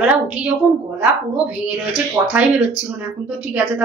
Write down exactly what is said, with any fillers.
বেলা উঠি যখন গলা পুরো ভেঙে রয়েছে, কথাই বেরোচ্ছিল না। এখন তো ঠিক আছে।